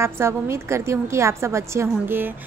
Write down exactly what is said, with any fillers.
आप सब उम्मीद करती हूँ कि आप सब अच्छे होंगे।